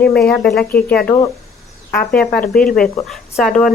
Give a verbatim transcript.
ನಿಮ್ಮ ಬೆಲ್ಲ ಕೇಕ್ ಅದು ಆ ಪೇಪರ್ ಬೀಳಬೇಕು. ಸೊ ಅದು